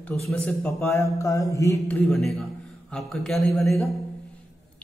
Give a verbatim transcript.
तो उसमें से पपाया का ही ट्री बनेगा, आपका क्या नहीं बनेगा,